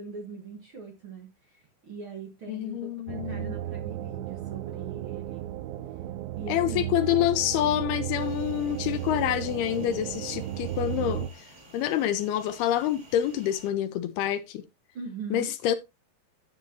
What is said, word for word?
em dois mil e vinte e oito, né? E aí tem um documentário na Prime Video sobre ele. E, é, eu vi quando lançou, mas eu não tive coragem ainda de assistir, porque quando, quando eu era mais nova, falavam tanto desse Maníaco do Parque, uhum. mas tanto